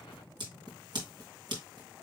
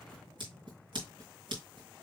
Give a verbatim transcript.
(no speech)